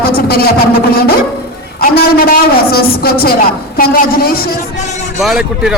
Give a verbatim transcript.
Cochin Periyar Parmukulundu. Annal Mada versus Kochera. Congratulations.